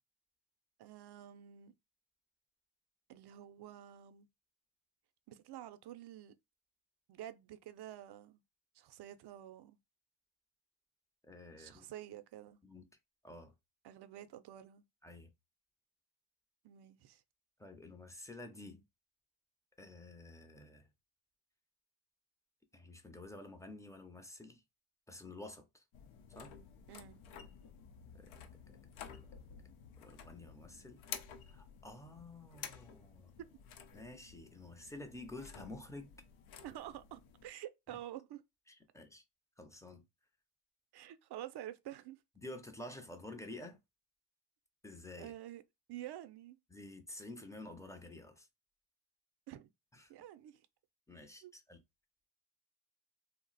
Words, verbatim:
آمم، اللي هو بتطلع على طول جد كده، شخصيتها آه، شخصية كده، ممكن اه. أغلبية أدوارها. ايوه. ماشي. طيب الممثلة دي آه يعني مش متجوزة ولا مغني ولا ممثل، بس من الوسط، صح؟ مم. ولا مغني ولا ممثل. اه ماشي، الممثلة دي جوزها مخرج. أو ماشي خلصان. خلاص عرفتها. دي ما بتطلعش في أدوار جريئة؟ ازاي؟ آه، يعني دي تسعين في المية من أدوارها جريئة أصلا. يعني ماشي اسأل.